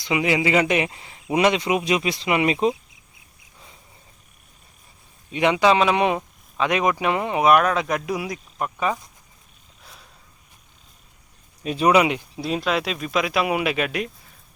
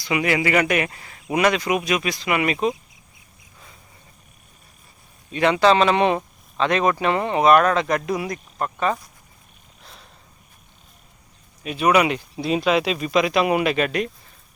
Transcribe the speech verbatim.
వస్తుంది, ఎందుకంటే ఉన్నది ప్రూఫ్ చూపిస్తున్నాను మీకు. ఇదంతా మనము అదే కొట్టినాము. ఒక ఆడాడ గడ్డి ఉంది పక్క, ఇది చూడండి. దీంట్లో అయితే విపరీతంగా ఉండే గడ్డి,